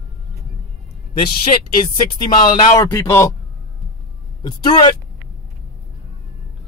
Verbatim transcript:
This shit is sixty mile an hour, people. Let's do it.